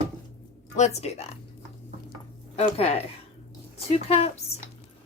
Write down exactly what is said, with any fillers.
Let's do that. Okay. Two cups